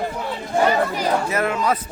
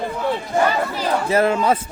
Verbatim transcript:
যারা মাছ